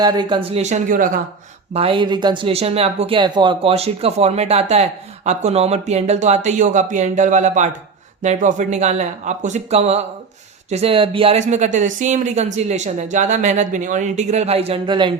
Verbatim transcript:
यार रिकंसिलिएशन क्यों रखा भाई? रिकंसिलिएशन में आपको क्या है, कॉस्ट शीट का फॉर्मेट आता है, आपको नॉर्मल पी एंड एल तो आता ही होगा, पी एंड एल वाला पार्ट नेट प्रॉफिट निकालना है आपको, सिर्फ कम जैसे बी आर एस में करते थे सेम रिकंसिलिएशन है, ज़्यादा मेहनत भी नहीं। और इंटीग्रल भाई जनरल एंट्री